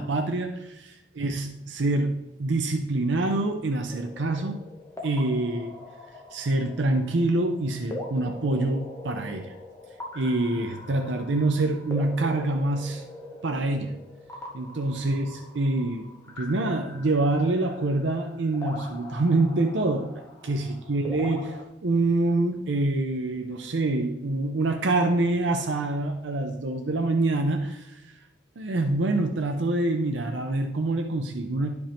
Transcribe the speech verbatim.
patria es ser disciplinado en hacer caso, eh, ser tranquilo y ser un apoyo para ella. Eh, tratar de no ser una carga más para ella. Entonces, eh, pues nada, llevarle la cuerda en absolutamente todo. Que si quiere un, eh, no sé, una carne asada a las dos de la mañana, eh, bueno, trato de mirar a ver cómo le consigo una